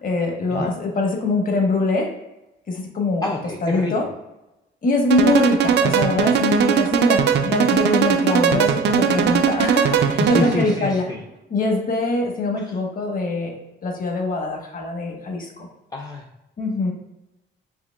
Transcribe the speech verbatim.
Eh, lo hace, parece como un crème brûlée, que es así como ah, okay, tostadito. Y es muy rica, o sea, la verdad es muy rica. Y es de, si no me equivoco, de la ciudad de Guadalajara, de Jalisco. Ah. Uh-huh.